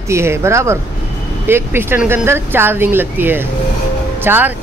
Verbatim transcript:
है बराबर। एक पिस्टन के अंदर चार रिंग लगती है, चार